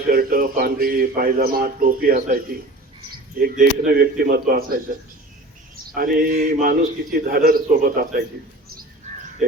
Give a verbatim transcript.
Shirt, पांढरी पायजामा, टोपी असायची, एक देखणं व्यक्तिमत्व असायचं आणि माणुसकीची धारर सोबत असायची.